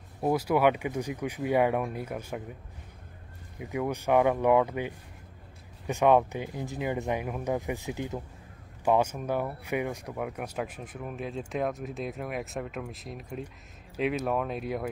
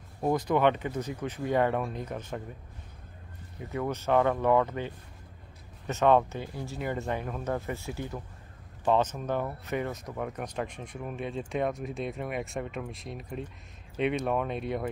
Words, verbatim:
उस तो हट के तुसी कुछ भी ऐड ऑन नहीं कर सकते, क्योंकि वो सारा लॉट के हिसाब से इंजीनियर डिज़ाइन होंदा, फिर सिटी तो पास होंदा हो, फिर उस तो बाद कंस्ट्रक्शन शुरू होंदी है। जिथे आ तुसी देख रहे हो एक्सकावेटर मशीन खड़ी, ये भी लॉन एरिया हो